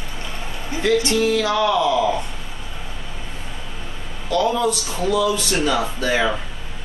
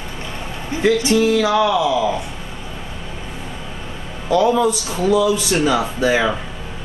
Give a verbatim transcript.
fifteen off. Almost close enough there.